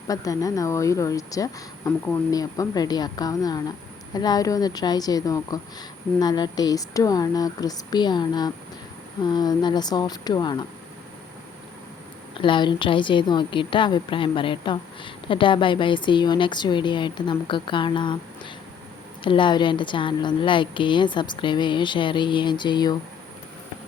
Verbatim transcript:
ഇപ്പം തന്നെ ഓയിൽ ഒഴിച്ച് നമുക്ക് ഉണ്ണിയപ്പം റെഡിയാക്കാവുന്നതാണ്. എല്ലാവരും ഒന്ന് ട്രൈ ചെയ്ത് നോക്കൂ. നല്ല ടേസ്റ്റുമാണ്, ക്രിസ്പിയാണ്, നല്ല സോഫ്റ്റുമാണ്. എല്ലാവരും ട്രൈ ചെയ്ത് നോക്കിയിട്ട് അഭിപ്രായം പറയട്ടോ. Tata bye bye, see you. Next video ആയിട്ട് നമുക്ക് കാണാം. എല്ലാവരും എൻ്റെ ചാനലൊന്ന് ലൈക്ക് ചെയ്യുകയും സബ്സ്ക്രൈബ് ചെയ്യുകയും ഷെയർ ചെയ്യുകയും ചെയ്യൂ.